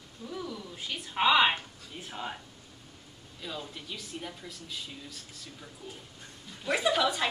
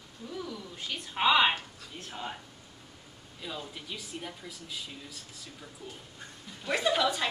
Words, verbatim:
Ooh, she's hot. She's hot. Yo, did you see that person's shoes? Super cool. Where's the bow tie?